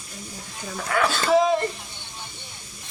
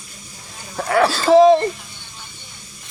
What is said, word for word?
Assalamualaikum.